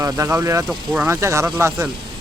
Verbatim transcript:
दगावलेला तो कोणाच्या घरातला असेल